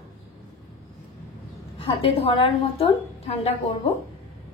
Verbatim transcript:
হাতে ধরার মতন ঠান্ডা করব।